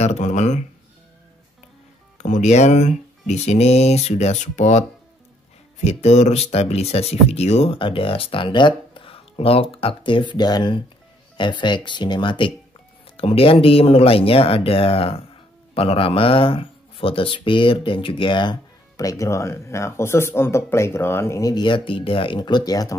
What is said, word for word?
teman-teman. Kemudian di sini sudah support fitur stabilisasi video, ada standar, lock, aktif, dan efek sinematik. Kemudian di menu lainnya ada panorama, photosphere, dan juga playground. Nah, khusus untuk playground ini dia tidak include ya teman-teman.